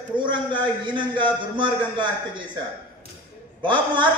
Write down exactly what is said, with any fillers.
క్రూరంగా హీనంగా దుర్మార్గంగా హత్య చేశారు. బాబు